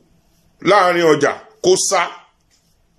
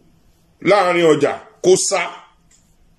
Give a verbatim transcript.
láàrin ọjà kó sá.